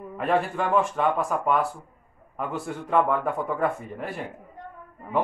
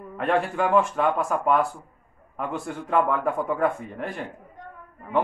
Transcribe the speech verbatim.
Aí a gente vai mostrar passo a passo a vocês o trabalho da fotografia, né, gente?